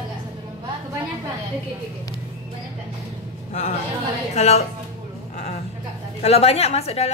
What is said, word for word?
Agak satu lembar. Kebanyakan. Oke, oke, oke. Kebanyakan. Uh, kalau uh, kalau banyak masuk dalam